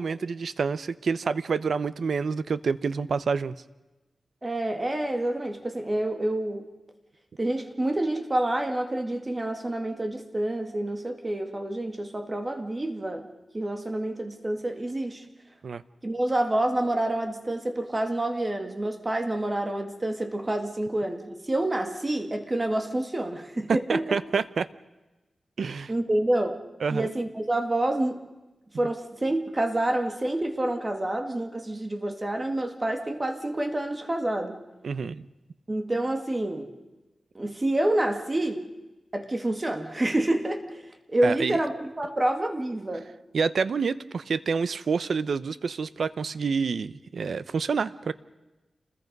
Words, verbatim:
momento de distância que ele sabe que vai durar muito menos do que o tempo que eles vão passar juntos. É, é exatamente. Tipo assim, eu, eu... Tem gente, muita gente que fala, ah, eu não acredito em relacionamento à distância e não sei o quê. Eu falo, gente, eu sou a prova viva que relacionamento à distância existe. É. Que meus avós namoraram à distância por quase nove anos. Meus pais namoraram à distância por quase cinco anos. Se eu nasci, é porque o negócio funciona. Entendeu? Uhum. E assim, meus avós foram sempre, casaram e sempre foram casados, nunca se divorciaram, e meus pais têm quase cinquenta anos de casado. Uhum. Então, assim, se eu nasci, é porque funciona. Eu é, literalmente sou a prova viva. E é até bonito, porque tem um esforço ali das duas pessoas para conseguir é, funcionar, para